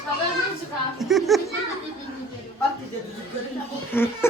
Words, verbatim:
Haberimiz çıkar. Bak dedi, görün.